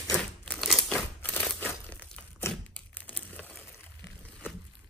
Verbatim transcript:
(no speech)